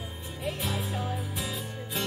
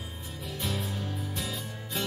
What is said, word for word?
(no speech)